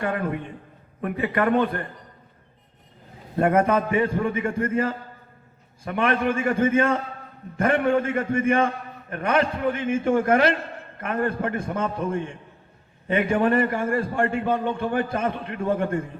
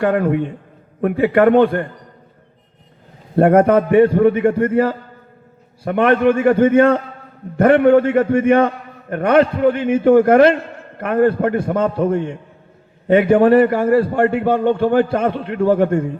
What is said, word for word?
कारण हुई है, उनके कर्मों से। लगातार देश विरोधी गतिविधियां, समाज विरोधी गतिविधियां, धर्म विरोधी गतिविधियां, राष्ट्र विरोधी नीतियों के कारण कांग्रेस पार्टी समाप्त हो गई है। एक जमाने में कांग्रेस पार्टी के बाद लोकसभा में चार सौ सीट हुआ करती थी।